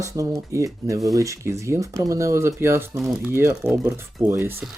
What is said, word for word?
І невеличкий згін в променево-зап'ясному, є оберт в поясі.